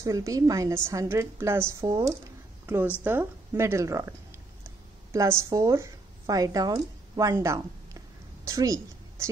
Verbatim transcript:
will be minus one hundred plus four, close the middle rod, plus four, five down, one down, three,